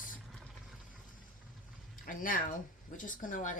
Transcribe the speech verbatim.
And now we're just gonna let